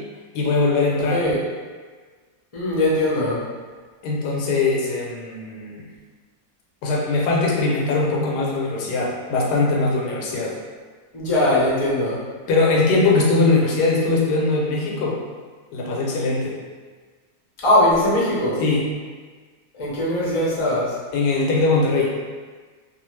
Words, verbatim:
y puede volver a entrar. Mm, ya entiendo. Entonces, em, o sea, me falta experimentar un poco más de la universidad, bastante más de la universidad. Ya, ya entiendo. Pero el tiempo que estuve en la universidad, estuve estudiando en México, la pasé excelente. Ah, ¿viniste a México? Sí, ¿En qué universidad estabas? en el TEC de Monterrey.